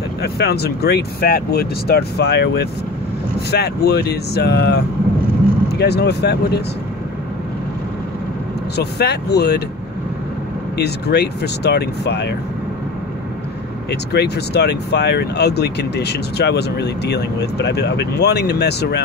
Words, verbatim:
I found some great fat wood to start a fire with. Fat wood is, uh, you guys know what fat wood is? So fat wood is great for starting fire. It's great for starting fire in ugly conditions, which I wasn't really dealing with, but I've been, I've been wanting to mess around